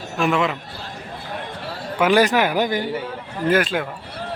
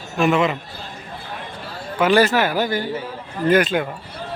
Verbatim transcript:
నందవరం పనులు వేసినా కదా అవి ఇంకేసలేవా?